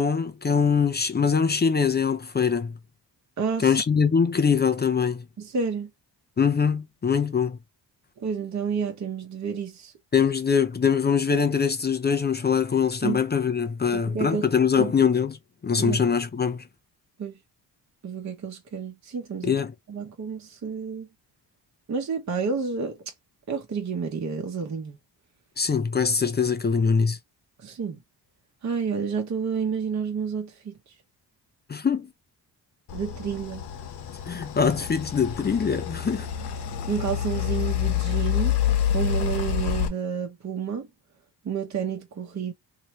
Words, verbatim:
um, que é um, chi- mas é um chinês em Albufeira, Ah, que é um s- chinês incrível também. sério? Uhum, muito bom. Pois então, já, temos de ver isso. Temos de, podemos, vamos ver entre estes dois, vamos falar com eles também para ver, para, O que é que pronto, eles para termos a opinião deles. Não somos só querem? nós que vamos. Pois, a ver o que é que eles querem. Sim, estamos aqui Yeah. a falar como se. Mas é pá, eles. eh, É o Rodrigo e a Maria, eles alinham. Sim, quase certeza que alinhou nisso. Sim. Ai, olha, já estou a imaginar os meus outfits de trilha. Outfits da trilha. Um calçãozinho de jean, com uma meinha da Puma, o meu ténis de corrida